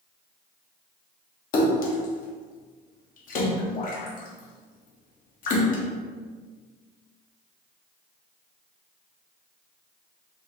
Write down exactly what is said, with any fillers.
(no speech)